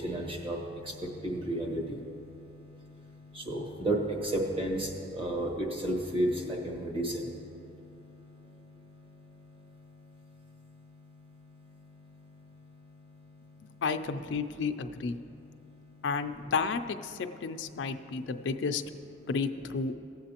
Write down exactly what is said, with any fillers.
and stop expecting reality. So that acceptance uh, itself feels like a medicine. I completely agree. And that acceptance might be the biggest breakthrough